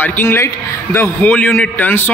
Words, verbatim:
parking light, the whole unit turns on.